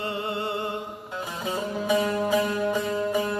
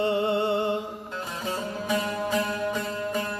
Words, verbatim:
(no speech)